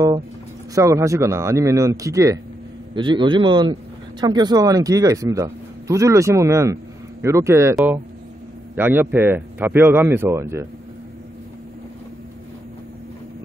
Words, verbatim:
수확을 하시거나 아니면은 기계, 요즘, 요즘은 참깨 수확하는 기계가 있습니다. 두 줄로 심으면 이렇게 양옆에 다 베어가면서 이제